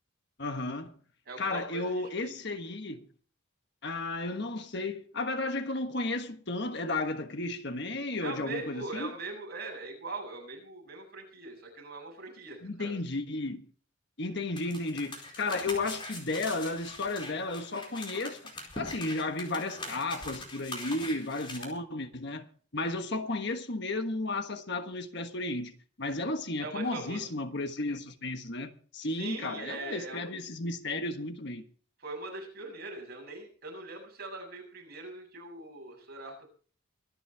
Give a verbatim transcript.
Aham. É alguma Cara, coisa eu esse de. aí, ah, eu não sei. A verdade é que eu não conheço tanto. É da Agatha Christie também É ou de o alguma coisa mesmo, é o assim? mesmo, é, é igual, é o mesmo, mesma franquia, só que não é uma franquia, sabe? Entendi. Entendi, entendi. Cara, eu acho que dela, das histórias dela, eu só conheço. Assim, já vi várias capas por aí, vários nomes, né? Mas eu só conheço mesmo o Assassinato no Expresso do Oriente. Mas ela, assim, é É o mais famoso. famosíssima por esses suspenses, né? Sim, Sim, cara, ela é, é escreve um- esses mistérios muito bem. foi uma das pioneiras. Eu nem, eu não lembro se ela veio primeiro do que o Sir Arthur,